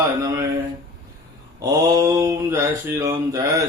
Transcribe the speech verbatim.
नमः। ओम जय श्री राम जय